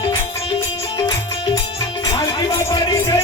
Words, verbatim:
(no speech)